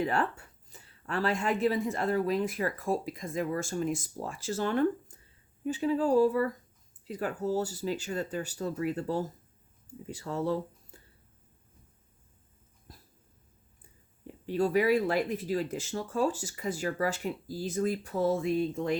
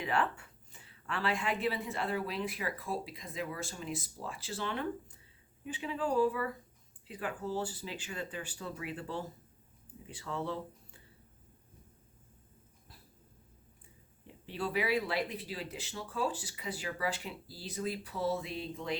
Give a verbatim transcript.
it up. Um, I had given his other wings here a coat because there were so many splotches on them. I'm just going to go over. If he's got holes, just make sure that they're still breathable. If he's hollow. Yeah, but you go very lightly if you do additional coats, just because your brush can easily pull the glaze